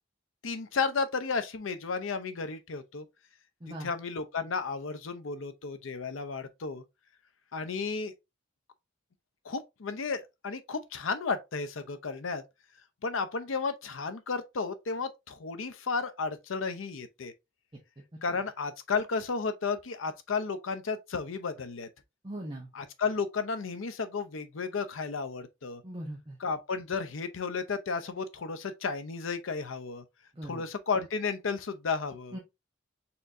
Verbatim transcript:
तीन चारदा तरी अशी मेजवानी आम्ही घरी ठेवतो, जिथे वाह! आम्ही लोकांना आवर्जून बोलवतो, जेवायला वाढतो आणि खूप म्हणजे आणि खूप छान वाटतं हे सगळं करण्यात. पण आपण जेव्हा छान करतो, तेव्हा थोडीफार अडचणही येते. कारण आजकाल कसं होतं, की आजकाल लोकांच्या चवी बदलल्यात. हो ना. आजकाल लोकांना नेहमी सगळं वेगवेगळं खायला आवडतं. बरोबर, का आपण जर हे ठेवलं, तर त्यासोबत थोडंसं चायनीजही काही हवं, बरोबर. थोडंसं कॉन्टिनेंटल सुद्धा हवं.